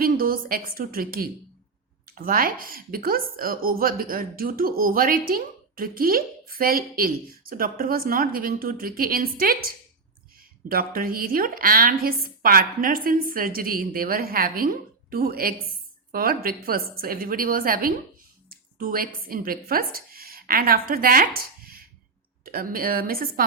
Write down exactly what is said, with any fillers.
those eggs too tricky. Why? Because uh, over uh, due to overeating, Tricky fell ill. So doctor was not giving to Tricky. Instead, Doctor Heriot and his partners in surgery, they were having two eggs for breakfast. So everybody was having two eggs in breakfast. And after that, uh, uh, Missus